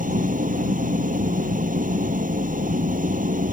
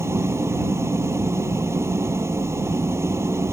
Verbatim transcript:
(no speech)